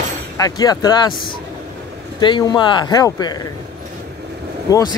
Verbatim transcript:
Aqui atrás tem uma Helper.